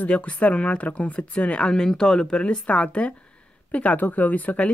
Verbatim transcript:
di acquistare un'altra confezione al mentolo per l'estate, peccato che ho visto che